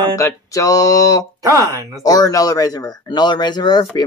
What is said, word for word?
Gotcha. Done. Or another Raisin Bear. Another Raisin Bear.